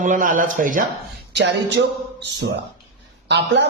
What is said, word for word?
मुलांना आलाच पाहिजे. चारी चौक सोळा. आपला